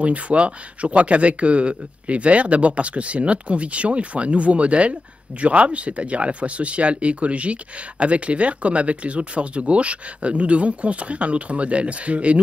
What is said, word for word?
Une fois, je crois qu'avec euh, les Verts, d'abord parce que c'est notre conviction, il faut un nouveau modèle durable, c'est-à-dire à la fois social et écologique. Avec les Verts, comme avec les autres forces de gauche, euh, nous devons construire un autre modèle. Et nous